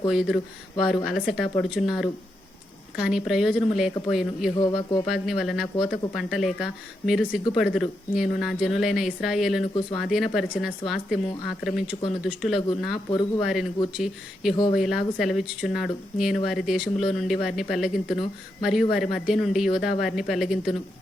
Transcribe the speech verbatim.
కోయుదురు, వారు అలసట పడుచున్నారు, కానీ ప్రయోజనము లేకపోయెను. యెహోవా కోపాగ్ని వలన కోతకు పంట లేక మీరు సిగ్గుపడుదురు. నేను నా జనులైన ఇశ్రాయేలునకు స్వాధీనపరిచిన స్వాస్థ్యము ఆక్రమించుకొను దుష్టులగు నా పొరుగు వారిని గూర్చి యెహోవా ఇలాగు సెలవిచ్చుచున్నాడు. నేను వారి దేశములో నుండి వారిని పెళ్లగింతును, మరియు వారి మధ్య నుండి యోధా వారిని పెళ్లగింతును.